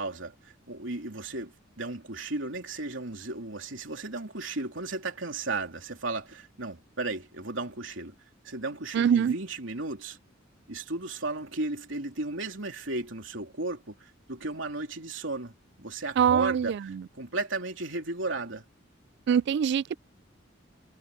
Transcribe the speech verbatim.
pausa e você der um cochilo, nem que seja um, assim, se você der um cochilo, quando você está cansada, você fala, não, peraí, eu vou dar um cochilo. Você der um cochilo uhum. de vinte minutos, estudos falam que ele, ele tem o mesmo efeito no seu corpo do que uma noite de sono. Você acorda Olha. completamente revigorada. Entendi. Que